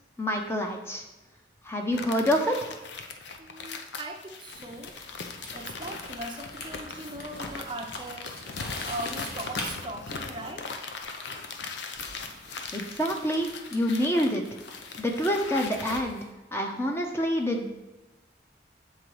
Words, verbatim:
Michaelites. Have you heard of it? I think so. It's not philosophy into the art of talking, right? Exactly. You nailed it. The twist at the end, I honestly did